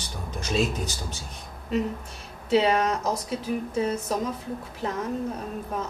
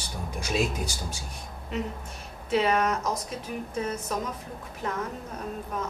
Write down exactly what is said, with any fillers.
Und er schlägt jetzt um sich. Der ausgedünnte Sommerflugplan ähm, war